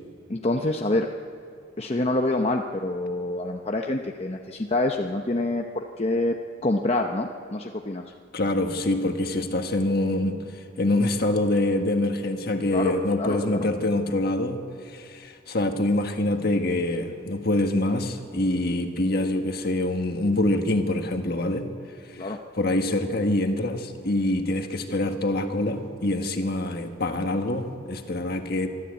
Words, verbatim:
Entonces, a ver, eso yo no lo veo mal, pero a lo mejor hay gente que necesita eso y no tiene por qué comprar, ¿no? No sé qué opinas. Claro, sí, porque si estás en un, en un estado de, de emergencia que Claro, no claro, puedes claro. meterte en otro lado, o sea, tú imagínate que no puedes más y pillas, yo qué sé, un, un Burger King, por ejemplo, ¿vale? Claro. Por ahí cerca y entras y tienes que esperar toda la cola y encima eh, pagar algo, esperar a que